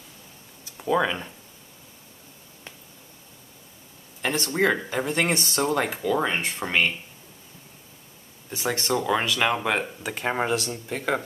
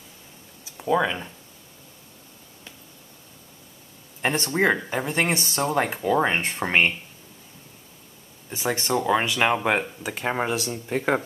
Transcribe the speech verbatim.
It's pouring. And it's weird. Everything is so like orange for me. It's like so orange now, but the camera doesn't pick up